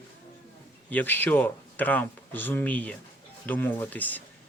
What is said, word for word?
Якщо Трамп зуміє домовитись